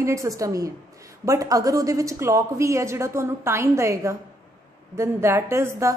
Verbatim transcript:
minute system ही है, but अगर उहदे विच क्लॉक भी है जिहड़ा तुहानूं टाइम देगा, then that is the